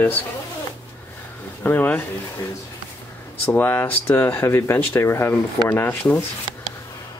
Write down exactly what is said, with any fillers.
disc. Anyway, it's the last uh, heavy bench day we're having before Nationals.